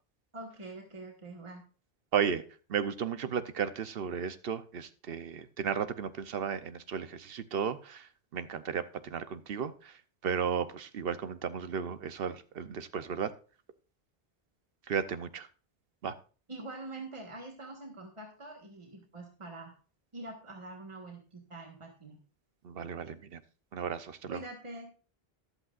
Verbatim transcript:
Okey, okey, okey, va. Oye, me gustó mucho platicarte sobre esto. Este, tenía rato que no pensaba en esto del ejercicio y todo. Me encantaría patinar contigo, pero pues igual comentamos luego eso al- después, ¿verdad? Cuídate mucho. Va. Igualmente, ahí estamos en contacto y y, pues, para ir a a dar una vueltita en patines. Vale, vale, Miriam. Un abrazo, hasta luego. Cuídate.